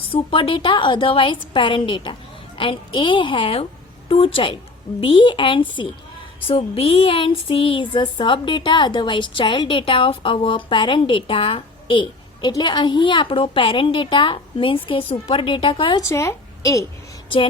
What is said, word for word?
super data, otherwise parent data, and A have two child, B and C. So B and C is a sub data, otherwise child data of our parent data A. એટલે અહીં આપણો parent data means કે super data કયો છે? A.